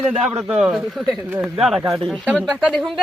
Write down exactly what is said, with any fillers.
આપણે તો દાડા કાઢી તમે કદી